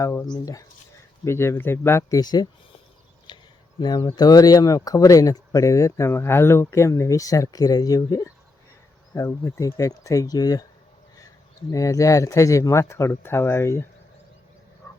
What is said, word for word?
આવો બીજા બધા બાકી છે ને આમાં તો અમે ખબર નથી પડે આમાં હાલવું કેમ ને વિચાર કર્યા જેવું છે આવું બધું કંઈક થઈ ગયું છે ને જાહેર થઈ જાય માથાડું થવા આવી જાય